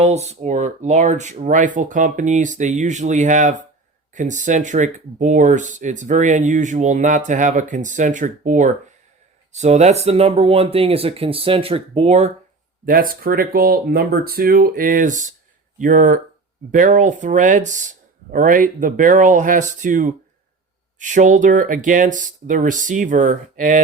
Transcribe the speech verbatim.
or large rifle companies, they usually have concentric bores. It's very unusual not to have a concentric bore. So that's the number one thing, is a concentric bore. That's critical. Number two is your barrel threads. All right, the barrel has to shoulder against the receiver, and